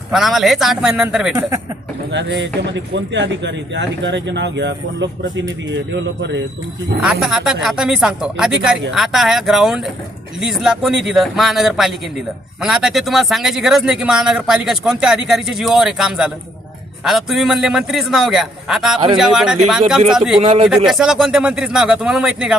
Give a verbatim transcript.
पण आम्हाला हेच आठ महिन्यानंतर भेटलं. मग आता याच्यामध्ये कोणते अधिकारी, त्या अधिकाऱ्याचे नाव घ्या, कोण लोकप्रतिनिधी आहे, डेव्हलपर आहे तुमची. आता आता आता मी सांगतो अधिकारी. आता ह्या ग्राउंड लीजला कोणी दिलं? महानगरपालिकेने दिलं. मग आता ते तुम्हाला सांगायची गरज नाही की महानगरपालिकेच्या कोणत्या अधिकारीच्या जीवावर हे काम झालं. आता तुम्ही म्हणले मंत्रीच नाव घ्या. आता आपण ज्या वाड्यात बांधकाम चालू आहे कशाला कोणत्या मंत्रीच नाव घ्या तुम्हाला माहित नाही का?